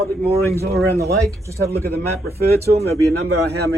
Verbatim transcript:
Public moorings all around the lake. Just have a look at the map, refer to them. There'll be a number of how many